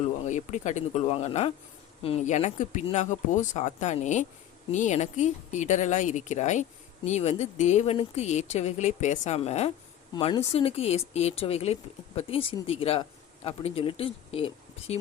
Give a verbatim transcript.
கொள்வாங்க. எப்படி கடிந்து கொள்வாங்கன்னா, எனக்கு பின்னாக போ சாத்தானே, நீ எனக்கு இடரலாய் இருக்கிறாய். நீ வந்து தேவனுக்கு ஏற்றவைகளை பேசாமல் மனுஷனுக்கு ஏற்றவைகளை பற்றி சிந்திக்கிறா அப்படின்னு சொல்லிட்டு